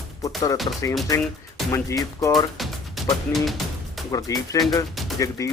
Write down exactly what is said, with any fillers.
ਪੁੱਤਰ ਤਰਸੇਮ ਸਿੰਘ, ਮਨਜੀਤ ਕੌਰ, ਪਤਨੀ ਗੁਰਦੀਪ ਸਿੰਘ, ਜਗਦੀਪ